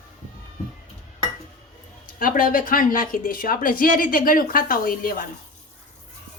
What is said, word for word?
આપણે હવે ખાંડ નાખી દઈશું. આપણે જે રીતે ગળ્યું ખાતા હોય લેવાનું.